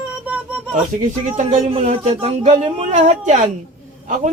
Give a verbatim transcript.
O, sige, sige, tanggalin mo lahat yan. Tanggalin mo lahat yan. Ako